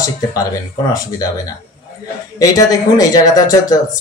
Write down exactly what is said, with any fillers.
শিখতে পারবেন, কোনো অসুবিধা হবে না। এইটা দেখুন, এই জায়গাটা হচ্ছে